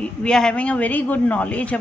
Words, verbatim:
We are having a very good knowledge